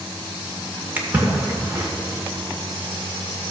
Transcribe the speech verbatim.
(no speech)